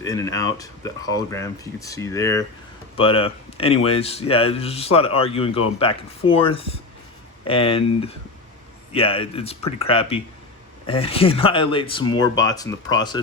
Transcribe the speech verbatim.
in and out, that hologram, if you could see there. But uh, anyways, yeah, there's just a lot of arguing going back and forth. And yeah, it, it's pretty crappy. And he annihilates some more bots in the process.